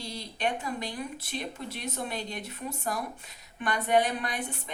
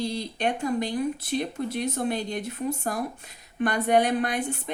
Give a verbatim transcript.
e é também um tipo de isomeria de função, mas ela é mais específica.